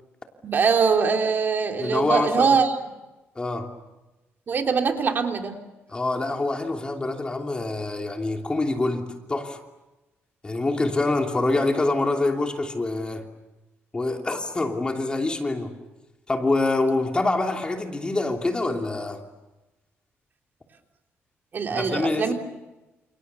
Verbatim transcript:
بقى آه، اللي اللي هو هو اللي هو مثلا. اه. اسمه ايه ده، بنات العم ده؟ اه لا هو حلو فعلا بنات العم، آه، يعني كوميدي جولد تحفه. يعني ممكن فعلا تتفرجي عليه كذا مره زي بوشكاش و... و... وما تزهقيش منه. طب و... ومتابعه بقى الحاجات الجديده او كده ولا؟ ال- الافلام الافلام. اللي